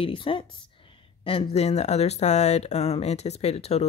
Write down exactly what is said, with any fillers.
eighty cents. And then the other side, um, anticipated total